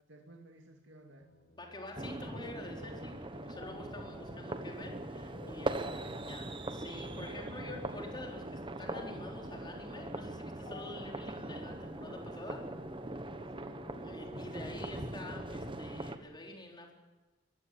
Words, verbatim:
Después me dices qué onda. Va que va, sí, te voy a agradecer, sí. O sea, luego estamos buscando qué ver. Y ya. Sí, por ejemplo, yo ahorita de los que están animados al anime, no sé si viste Solo Leveling de la temporada pasada. Y de ahí está este, The Beginning of